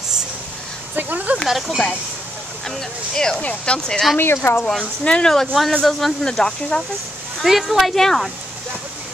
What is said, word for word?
It's like one of those medical beds. I'm gonna, ew, Here, don't say that. Tell me your problems. No, no, no, like one of those ones in the doctor's office. So you have to lie down.